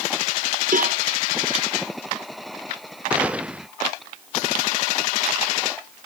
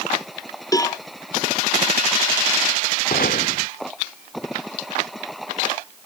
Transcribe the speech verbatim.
(no speech)